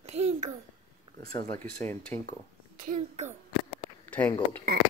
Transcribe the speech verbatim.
Tingle. That sounds like you're saying tinkle. Tinkle. Tangled.